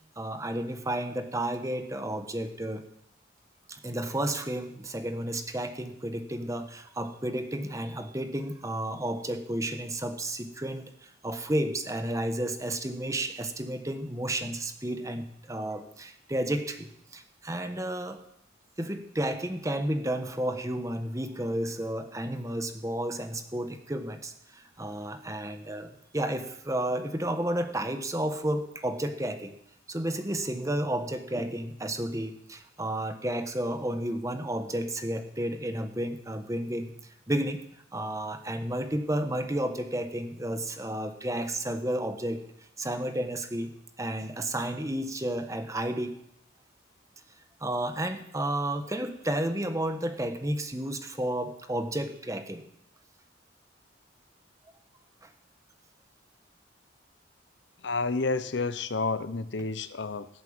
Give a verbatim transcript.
uh, identifying the target object uh, in the first frame. Second one is tracking, predicting the uh, predicting and updating uh, object position in subsequent uh, frames. Analyzes estimation estimating motion speed and uh, trajectory. And uh, if it tracking can be done for human vehicles, uh, animals, balls and sport equipments. Uh, and uh, yeah, if uh, if we talk about the types of uh, object tracking, so basically single object tracking S O T uh, tracks uh, only one object selected in a bring, uh, bringing beginning, uh, and multiple multi-object tracking uh, s- uh, tracks several objects simultaneously and assign each uh, an I D. Uh, and uh, can you tell me about the techniques used for object tracking? Uh, yes, yes, sure, Nitesh. Uh,